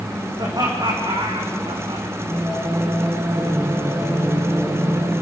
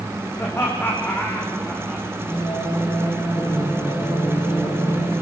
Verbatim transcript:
(no speech)